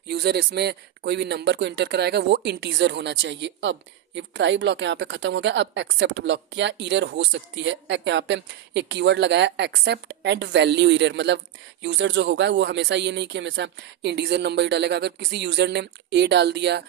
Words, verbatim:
User इसमें कोई भी नंबर को इंटर कराएगा वो इंटीजर होना चाहिए। अब ये ट्राई ब्लॉक यहाँ पे ख़त्म हो गया। अब एक्सेप्ट ब्लॉक, क्या एरर हो सकती है, यहाँ पे एक कीवर्ड लगाया एक्सेप्ट एंड वैल्यू एरर, मतलब यूज़र जो होगा वो हमेशा ये नहीं कि हमेशा इंटीजर नंबर ही डालेगा। अगर किसी यूज़र ने ए डाल दिया